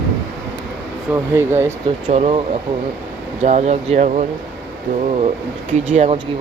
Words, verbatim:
So hey guys, তো চলো এখন যাওয়া যাক জিয়াগঞ্জ। তো কি জিয়াগঞ্জ কি